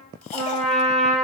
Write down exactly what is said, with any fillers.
(no speech)